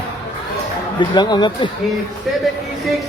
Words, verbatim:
Biglang angat eh. seventy-six